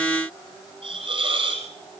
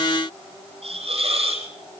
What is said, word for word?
(no speech)